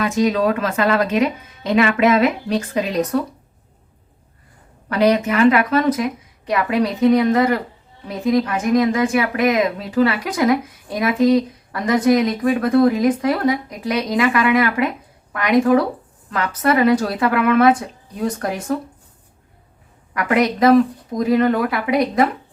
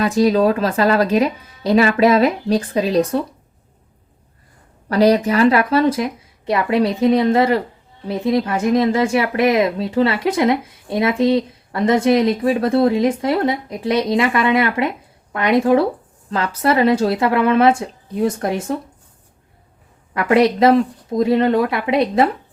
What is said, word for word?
આ જે લોટ મસાલા વગેરે એને આપણે હવે મિક્સ કરી લેશું. અને ધ્યાન રાખવાનું છે કે આપણે મેથીની અંદર મેથીની ભાજીની અંદર જે આપણે મીઠું નાખ્યું છે ને એનાથી અંદર જે લિક્વિડ બધું રિલીઝ થયું ને એટલે એના કારણે આપણે પાણી થોડું માપસર અને જોઈતા પ્રમાણમાં જ યુઝ કરીશું. આપણે એકદમ પૂરીનો લોટ આપણે એકદમ